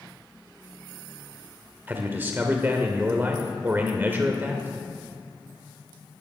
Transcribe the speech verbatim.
Have you discovered that in your life, or any measure of that?